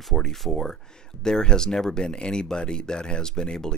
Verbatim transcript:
forty-four. There has never been anybody that has been able to